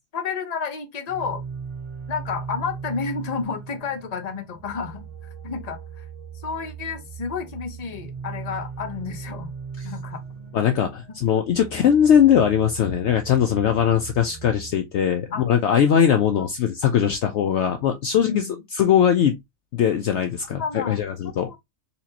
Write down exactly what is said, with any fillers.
食べるならいいけど、なんか余った弁当持って帰るとかダメとか、なんか、そういうすごい厳しいあれがあるんですよ。なんか。まあなんか、その、一応健全ではありますよね。なんかちゃんとそのガバナンスがしっかりしていて、もうなんか曖昧なものを全て削除した方が、まあ正直そ都合がいいで、じゃないですか。会会社がすると。